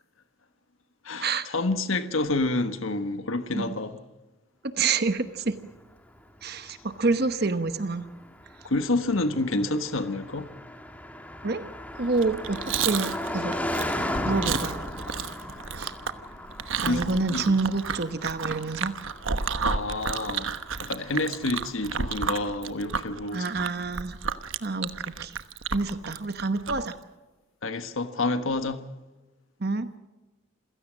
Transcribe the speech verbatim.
참치액젓은 좀 어렵긴 하다. 그치, 그치. 막 굴소스 이런 거 있잖아. 굴소스는 좀 괜찮지 않을까? 그래? 그거 어떻게 해서 물어봐봐. 아, 이거는 중국 쪽이다, 막 이러면서. 아, 약간 엠에스지 쪽인가 뭐 이렇게 아, 물어보지. 아, 아, 오케이, 오케이. 재밌었다. 우리 다음에 또 하자. 알겠어. 다음에 또 하자. 응?